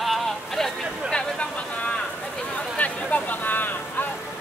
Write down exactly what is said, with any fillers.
啊，而且那会帮忙啊，那你那你会帮忙啊。